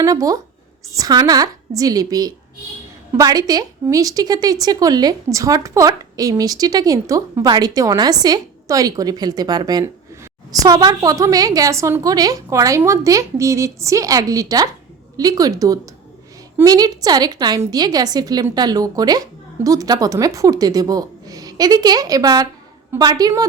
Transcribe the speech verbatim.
বানাবো ছানার জিলিপি। বাড়িতে মিষ্টি খেতে ইচ্ছে করলে ঝটপট এই মিষ্টিটা কিন্তু বাড়িতে অনায়াসে তৈরি করে ফেলতে পারবেন। সবার প্রথমে গ্যাস অন করে কড়াইয়ের মধ্যে দিয়ে দিচ্ছি এক লিটার লিকুইড দুধ। মিনিট চারেক টাইম দিয়ে গ্যাসের ফ্লেমটা লো করে দুধটা প্রথমে ফুটতে দেব। এদিকে এবার বাটির মধ্যে